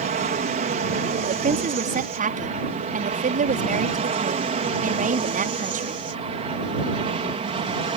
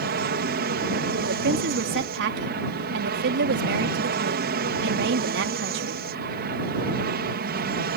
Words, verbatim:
The princes were sent packing, and the fiddler was married to the queen, and reigned in that country.